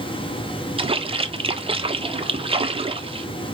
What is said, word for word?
(no speech)